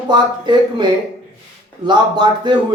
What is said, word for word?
अनुपात एक में लाभ बांटते हुए